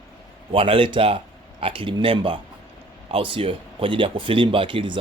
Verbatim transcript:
wanaleta akili mnemba, au sio, kwa ajili ya kufilimba akili za